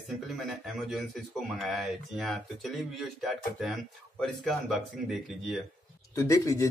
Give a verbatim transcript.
Simply मैंने Amazon से इसको मंगाया है। जी हाँ, तो चलिए वीडियो स्टार्ट करते हैं और इसका अनबॉक्सिंग देख लीजिए। तो देख लीजिए